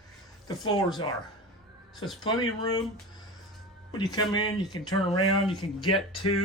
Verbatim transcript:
the floors are. So it's plenty of room. When you come in, you can turn around, you can get to